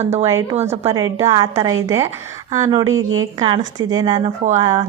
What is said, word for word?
ಒಂದು ವೈಟು ಒಂದು ಸ್ವಲ್ಪ ರೆಡ್ ಆ ಥರ ಇದೆ ನೋಡಿ ಹೇಗೆ ಕಾಣಿಸ್ತಿದೆ ನಾನು ಫೋ